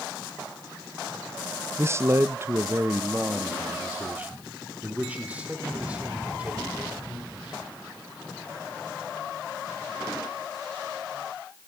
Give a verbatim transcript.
This led to a very long conversation, in which he suddenly seemed to take